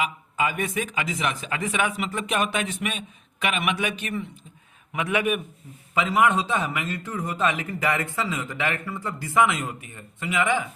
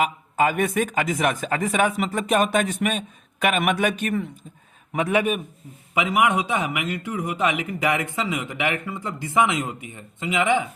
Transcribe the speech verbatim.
आवेश एक अदिश राशि। अदिश राशि मतलब क्या होता है, जिसमें कर मतलब कि मतलब परिमाण होता है, मैग्नीट्यूड होता है, लेकिन डायरेक्शन नहीं होता। डायरेक्शन मतलब दिशा नहीं होती है, समझा रहा है।